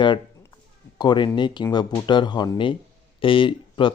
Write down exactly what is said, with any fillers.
করেননি কিংবা ভোটার হননি, এই